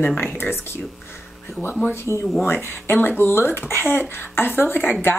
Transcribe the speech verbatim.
then my hair is cute. Like, what more can you want? And like, look at, I feel like I got